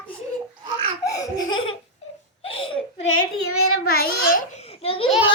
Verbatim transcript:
friend ये मेरा भाई है जो कि